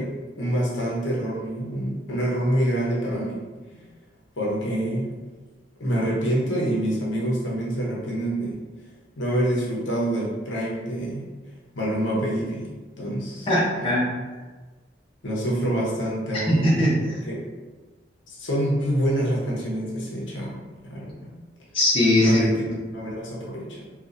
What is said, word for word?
un bastante error, un, un error muy grande para mí, porque me arrepiento y mis amigos también se arrepienten de no haber disfrutado del Prime de Maluma Baby. Entonces, lo sufro bastante aún, porque son muy buenas las canciones de ese chavo. La verdad. Sí, Me sí. arrepiento de no haberlas aprovechado.